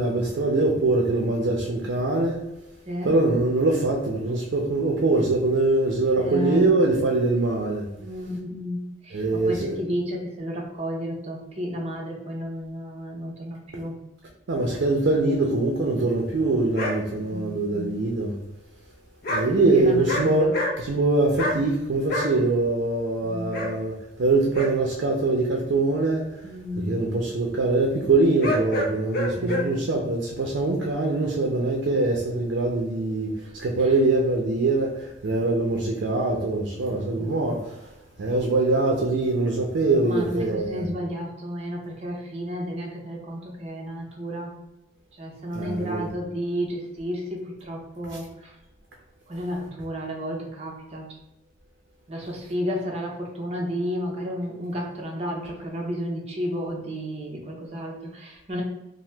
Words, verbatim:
Per strada ho paura che lo mangiassi un cane, eh. però non, non l'ho fatto perché non sapevo come ho paura, se lo raccoglievo eh. e gli fargli del male. Mm. E... Ma poi se ti dice che se lo raccogli lo tocchi, la madre poi non, non torna più. No, ma se è caduto al nido comunque non torna più in alto dal nido. E lì si, muove, si muoveva a fatica, come facevo? Avevo dovuto prendere una scatola di cartone perché non posso toccare, era piccolino, non mi sa, se passava un cane non sarebbe neanche stato in grado di scappare via per dire, ne avrebbe morsicato, non so, sarebbe morto. Eh, ho sbagliato lì, non lo sapevo. Ma non è che sei sbagliato, meno, perché alla fine devi anche tenere conto che la natura, cioè se non è in grado di gestirsi, purtroppo quella è la natura, alle volte capita. La sua sfiga sarà la fortuna di magari un, un gatto randaggio che avrà bisogno di cibo o di, di qualcos'altro.